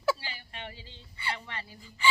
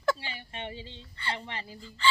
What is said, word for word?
งานเขาจะดีทางบ้านนี่ดี